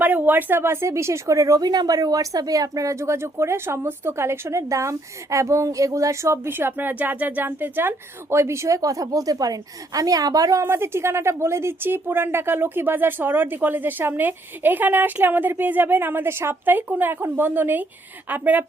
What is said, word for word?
পরে হোয়াটসঅ্যাপ আছে, বিশেষ করে রবি নাম্বারের হোয়াটসঅ্যাপে আপনারা যোগাযোগ করে সমস্ত কালেকশনের দাম এবং এগুলার সব বিষয় আপনারা যা যা জানতে চান ওই বিষয়ে কথা বলতে পারেন। আমি আবারও আমাদের ঠিকানাটা বলে দিচ্ছি, পুরান ঢাকা লক্ষ্মীবাজার সরোয়ার্দী কলেজের সামনে। এখানে আসলে আমাদের পেয়ে যাবেন। আমাদের সাপ্তাহিক কোনো এখন বন্ধ নেই, আপনারা